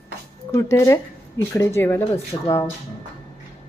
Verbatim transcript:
कुठे रे? इकडे जेवायला बसतात. वाव.